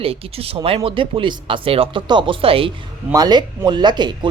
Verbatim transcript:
কিছু সময়ের মধ্যে পুলিশ আসে। রক্তাক্ত অবস্থায় মালেক মোল্লাকে